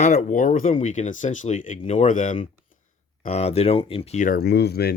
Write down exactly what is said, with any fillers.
not at war with them. We can essentially ignore them. Uh, they don't impede our movement.